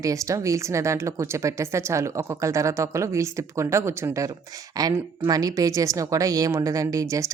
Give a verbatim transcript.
ఇష్టం. వీల్స్ అనే దాంట్లో కూర్చోపెట్టేస్తే చాలు, ఒక్కొక్కరి తర్వాత ఒకరు వీల్స్ తిప్పుకుంటా కూర్చుంటారు. అండ్ మనీ పే చేసినా కూడా ఏముండదండి, జస్ట్